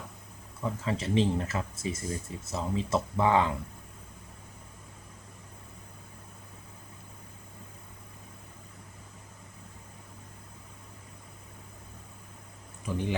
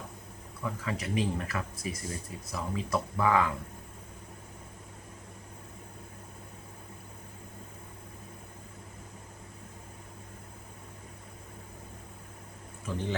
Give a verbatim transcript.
ค่อนข้างจะนิ่งนะครับสี่สิบเอ็ด สี่สิบสองมีตกบ้างตัวนี้แร